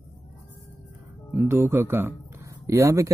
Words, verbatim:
दो का का यहाँ पे